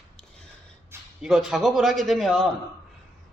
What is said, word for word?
이거 작업을 하게 되면